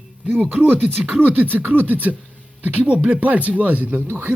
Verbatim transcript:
Диво, крутиться, крутиться, крутиться. Такі во, бля, пальці влазять. Ну,